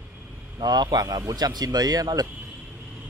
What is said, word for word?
Nó khoảng bốn trăm chín mươi mấy mã lực.